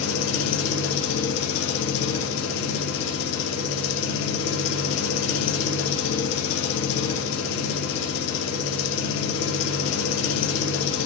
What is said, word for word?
(no speech)